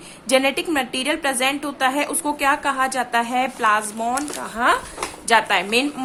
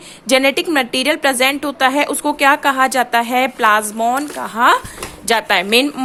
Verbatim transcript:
Genetic material present होता है उसको क्या कहा जाता है, प्लाज्मोन कहा जाता है। मेन